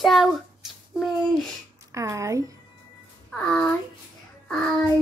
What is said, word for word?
Tell me. I. I. I.